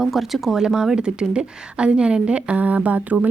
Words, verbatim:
അപ്പം കുറച്ച് കോലമാവ് എടുത്തിട്ടുണ്ട്. അത് ഞാൻ എൻ്റെ ബാത്റൂമിൽ